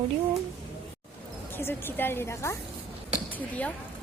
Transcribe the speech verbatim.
어려워. 계속 기다리다가 드디어